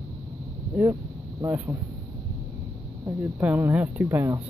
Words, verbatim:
Yep, nice one. I did a pound and a half, two pounds.